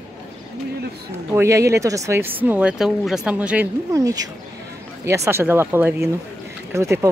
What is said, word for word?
Ой, я еле тоже свои вснула, это ужас. Там уже, ну ничего. Я Саше дала половину. Кажу, ты